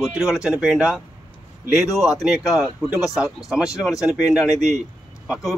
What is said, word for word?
ఒత్తిడి వల్ల చనిపోయిందా లేదు అతని యొక్క కుటుంబ సమస్యల వల్ల చనిపోయిందా అనేది పక్కకు